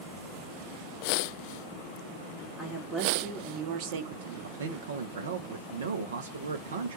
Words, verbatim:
I have blessed you, and you are sacred to me. I pleaded calling for help with no hospital or contract.